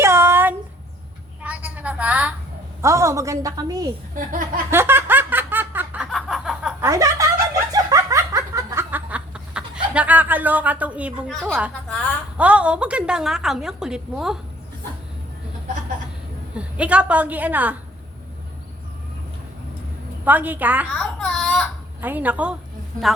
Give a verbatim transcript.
Yun! Maganda ka ba? Oo, maganda kami. Ay, natawa na siya! Nakakaloka tong ibong to ah. Oo, maganda nga kami. Ang kulit mo. Ikaw, Pogi, ano? Pogi ka? Opo. Ay, nako.